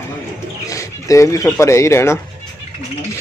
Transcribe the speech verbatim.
ਤੇ ਇਹ ਵੀ ਫਿਰ ਭਰਿਆ ਹੀ ਰਹਿਣਾ।